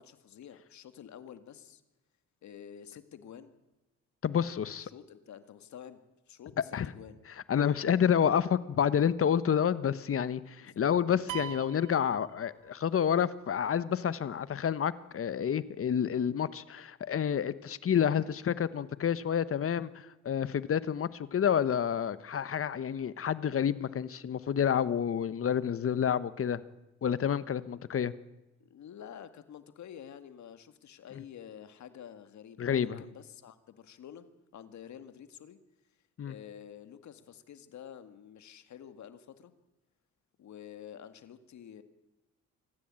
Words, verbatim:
ماتش فظيع الشوط الاول بس. آه، ست جوان طب بص بص شوط. انت انت مستوعب شوط ست جوان. انا مش قادر اوقفك بعد اللي انت قلته دوت، بس يعني الاول بس يعني لو نرجع خطوه ورا، ف- عايز بس عشان اتخيل معاك آه، ايه ال- الماتش. آه، التشكيله، هل التشكيله كانت منطقيه شويه تمام آه، في بدايه الماتش وكده، ولا ح- حاجه يعني حد غريب ما كانش المفروض يلعب والمدرب نزله لعب وكده، ولا تمام كانت منطقيه؟ لا كانت منطقيه يعني، ما شفتش مم. اي حاجه غريبه غريبه. يمكن بس عند برشلونه، عند ريال مدريد سوري. مم. آه، لوكاس فاسكيز ده مش حلو بقاله فتره، وانشيلوتي